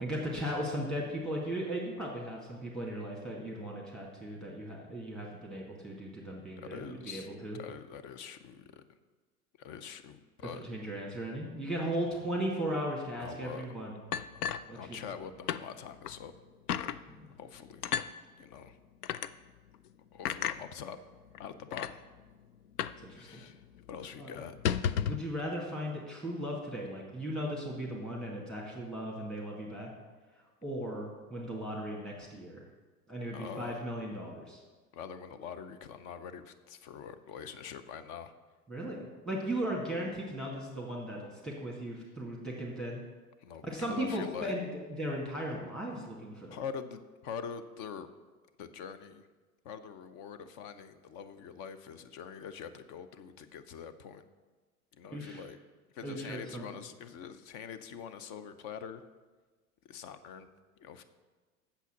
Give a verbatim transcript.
and get to chat with some dead people. Like you, you probably have some people in your life that you'd want to chat to that you have you haven't been able to due to them being dead. You'd be able to. That is, that is true. Yeah. That is true. Does it change your answer any? You get a whole twenty-four hours to ask uh, everyone. I'll chat with them when my time is up. Hopefully, you know. Hopefully I'm up top, not at the bottom. That's interesting. What else we got? Would you rather find true love today? Like, you know this will be the one and it's actually love and they love you back? Or win the lottery next year? And it would be uh, five million dollars. Rather win the lottery because I'm not ready for a relationship right now. Really? Like, you are guaranteed to know this is the one that'll stick with you through thick and thin? No, like, some people spend like their entire lives looking for that. Part of the, part of the, the journey, part of the reward of finding the love of your life is a journey that you have to go through to get to that point. You know, if you like, if it's just handed to you on a, if it's handed to you on a silver platter, it's not earned. You know,